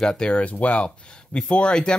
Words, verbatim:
got there as well. Before I demonstrate